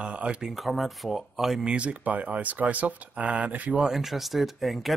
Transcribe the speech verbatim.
Uh, I've been Comrade for iMusic by iSkysoft, and if you are interested in getting